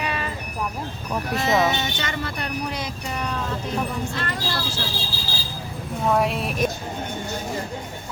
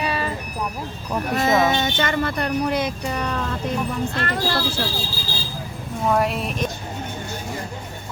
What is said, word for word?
Coffee shop, চার মাথার মোড়ে একটা হাতের বাম সাইডে একটা কফি শপ।